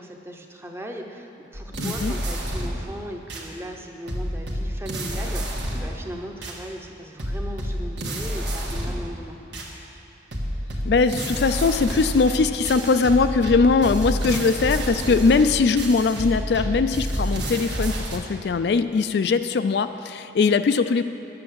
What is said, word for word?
cette tâche du travail. Pour toi, quand tu as ton enfant et que là, c'est le moment de la vie familiale, bah, finalement, le travail se passe vraiment au second degré et ça arrive vraiment au moment. Ben, de toute façon, c'est plus mon fils qui s'impose à moi que vraiment euh, moi ce que je veux faire, parce que même si j'ouvre mon ordinateur, même si je prends mon téléphone pour consulter un mail, il se jette sur moi et il appuie sur tous les